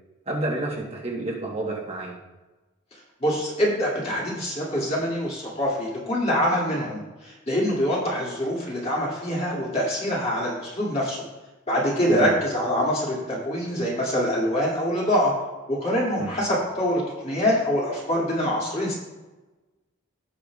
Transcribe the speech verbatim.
أبدأ منين عشان التحليل يطلع واضح معايا؟ بُص، ابدأ بتحديد السياق الزمني والثقافي لكل عمل منهم، لإنه بيوضّح الظروف اللي اتعمل فيها وتأثيرها على الأسلوب نفسه. بعد كده إمم، ركّز على عناصر التكوين زي مثلًا الألوان أو الإضاءة، وقارنهم إمم. حسب تطوّر التقنيات أو الأفكار بين العصرين.